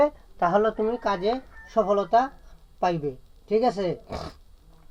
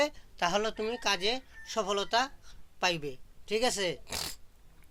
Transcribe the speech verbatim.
তাহলে তুমি কাজে সফলতা পাইবে। ঠিক আছে।